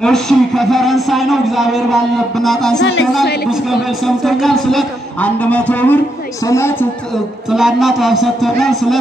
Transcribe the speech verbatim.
እሺ ከፈረንሳይ ነው እግዚአብሔር ባለብና ታስከናል ብስከበል ሰምተናል ስለ አንድ መቶ ብር ስለ ጥላና ታሰተናል ስለ